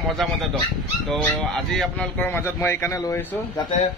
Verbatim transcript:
মজা মজা ডগ। তো আজি আপোনালোকৰ মাজত মই এইকাৰণে লৈ আহিছো যাতে